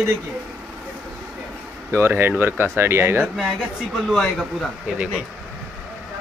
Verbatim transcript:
देखिए pure handwork का साड़ी आएगा, में आएगा सी पल्लू आएगा पूरा, ये देखो।